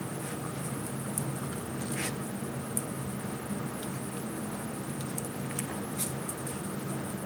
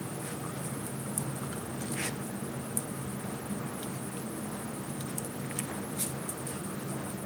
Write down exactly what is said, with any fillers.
(no speech)